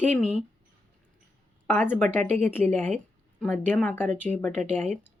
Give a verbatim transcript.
इथे मी पाच बटाटे घेतलेले आहेत. मध्यम आकाराचे हे बटाटे आहेत.